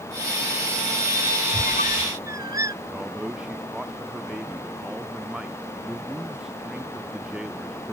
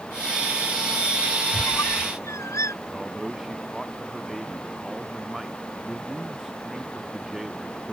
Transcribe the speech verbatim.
Although she fought for her baby with all her might, the rude strength of the jailer